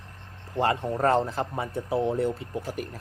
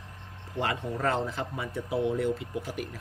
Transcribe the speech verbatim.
หวานของเรานะครับมันจะโตเร็วผิดปกตินะ